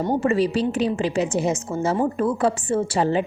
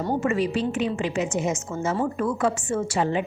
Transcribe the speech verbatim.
ఇప్పుడు whipping cream prepare చేసేసుకుందాము. Two cups చల్లటి